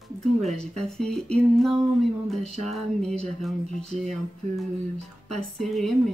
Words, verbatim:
Donc voilà, j'ai pas fait énormément d'achats, mais j'avais un budget un peu pas serré, mais